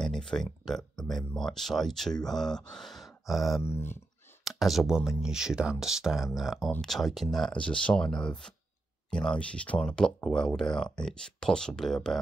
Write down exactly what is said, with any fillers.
anything that the men might say to her. Um, as a woman, you should understand that. I'm taking that as a sign of, you know, she's trying to block the world out. It's possibly about